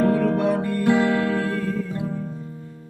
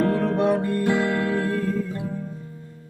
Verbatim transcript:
কুরবানি।